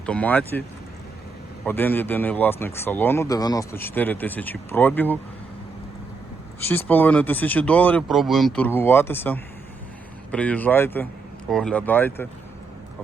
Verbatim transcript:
автоматі. Один єдиний власник салону, дев'яносто чотири тисячі пробігу. шість з половиною тисячі доларів, пробуємо торгуватися. Приїжджайте, оглядайте.